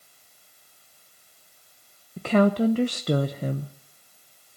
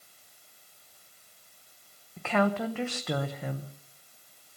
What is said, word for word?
The Count understood him.